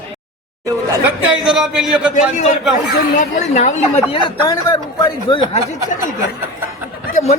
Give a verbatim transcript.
સત્યાવીસ હજાર પેલી વખત પાંચસો રૂપિયા નાવલી માંથી ત્રણ વાર ઉપાડી જોયું હાજી છે ને કે મને